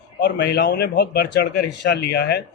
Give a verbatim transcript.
और महिलाओं ने बहुत बढ़ चढ़कर हिस्सा लिया है।